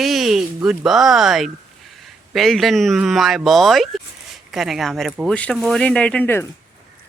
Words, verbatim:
Hey, good boy. Well done, my boy. കനകാമര പൂ ഇഷ്ടം പോലെ ഉണ്ടായിട്ടുണ്ട്.